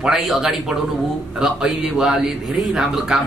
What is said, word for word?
पढाइ अगाडि बढाउनु भयो र अहिले उहाँले धेरै राम्रो काम